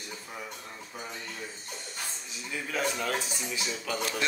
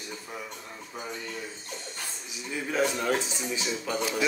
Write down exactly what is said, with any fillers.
J'ai pas parlé. J'ai vu là, c'est la réussite, mais je ne sais pas.